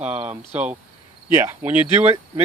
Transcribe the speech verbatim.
Um, so yeah, when you do it, make